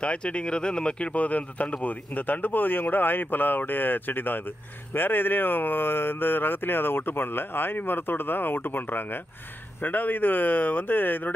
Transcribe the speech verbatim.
தாய் செடிங்கிறது நம்ம கீழ்ப்பகுதி இந்த தண்டு பகுதி, இந்த தண்டு பகுதியும் கூட ஆயினி பலாவுடைய செடி தான் இது. வேறு எதுலேயும் இந்த ரகத்துலேயும் அதை ஒட்டு பண்ணல, ஆயினி மரத்தோடு தான் ஒட்டு பண்ணுறாங்க. ரெண்டாவது இது வந்து இதனுடைய